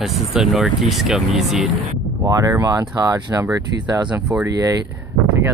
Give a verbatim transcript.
This is the Nordisco Museum. Water montage number two thousand forty-eight.